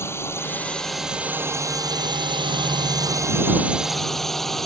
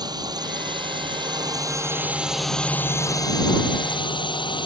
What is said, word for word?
(no speech)